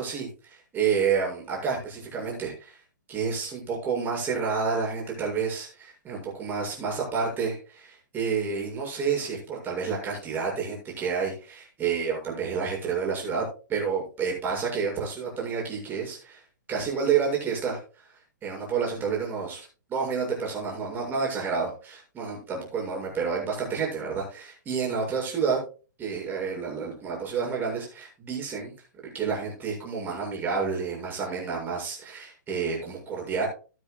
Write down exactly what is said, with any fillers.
Sí, eh, acá específicamente, que es un poco más cerrada la gente tal vez, eh, un poco más, más aparte, eh, y no sé si es por tal vez la cantidad de gente que hay, eh, o tal vez el ajetreo de la ciudad, pero eh, pasa que hay otra ciudad también aquí que es casi igual de grande que esta, eh, una población tal vez de unos dos millones de personas, no, no, nada exagerado, no, tampoco enorme, pero hay bastante gente, ¿verdad? Y en la otra ciudad, que eh, la- la- como las dos ciudades más grandes, dicen que la gente es como más amigable, más amena, más eh, como cordial.